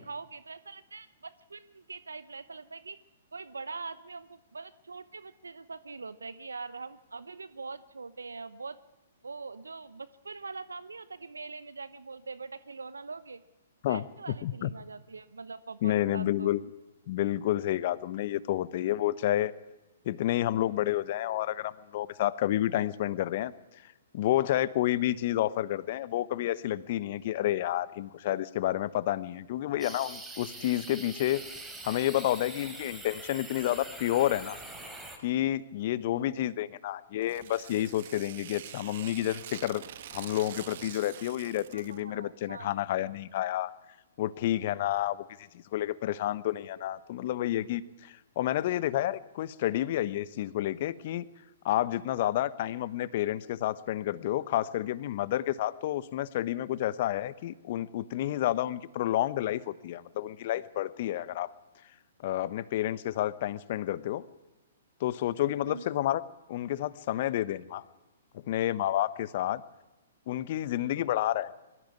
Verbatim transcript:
खाओगे तो ऐसा लगता है बचपन के टाइप, ऐसा लगता है कि कोई बड़ा आदमी हमको मतलब छोटे बच्चे जैसा फील होता है कि यार हम अभी भी बहुत छोटे हैं, बहुत वो जो बचपन वाला काम नहीं होता कि मेले में जाके बोलते हैं बेटा खिलौना लोगे, हाँ। वैसी वाली फीलिंग आ जाती है मतलब पापा के नहीं, नहीं, साथ तो। बिल्कुल, बिल्कुल सही कहा तुमने। ये तो होता ही है, वो चाहे इतने ही हम लोग बड़े हो जाएं, और अगर हम उन लोगों के साथ कभी भी टाइम स्पेंड कर रहे हैं, वो चाहे कोई भी चीज ऑफर करते हैं, वो कभी ऐसी लगती ही नहीं है कि अरे यार इनको शायद इसके बारे में पता नहीं है, क्योंकि वही है ना, उन- उस चीज के पीछे हमें ये पता होता है कि इनकी इंटेंशन इतनी ज्यादा प्योर है ना, कि ये जो भी चीज देंगे ना, ये बस यही सोच के देंगे कि अच्छा, मम्मी की जैसे फिक्र हम लोगों के प्रति जो रहती है वो यही रहती है कि भाई मेरे बच्चे ने खाना खाया नहीं खाया, वो ठीक है ना, वो किसी चीज को लेकर परेशान तो नहीं है ना। तो मतलब वही है कि, और मैंने तो ये देखा यार, एक कोई स्टडी भी आई है इस चीज को लेके कि आप जितना ज्यादा टाइम अपने पेरेंट्स के साथ स्पेंड करते हो, खास करके अपनी मदर के साथ, तो उसमें स्टडी में कुछ ऐसा आया है कि उन उतनी ही ज्यादा उनकी प्रोलॉन्ग्ड लाइफ होती है, मतलब उनकी लाइफ बढ़ती है अगर आप अ, अपने पेरेंट्स के साथ टाइम स्पेंड करते हो। तो सोचो कि मतलब सिर्फ हमारा उनके साथ समय दे देना, अपने माँ बाप के साथ, उनकी जिंदगी बढ़ा रहा है।